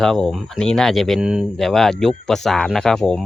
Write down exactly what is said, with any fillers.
ครับผมอันนี้น่าจะเป็นแบบว่ายุคประสานนะครับผม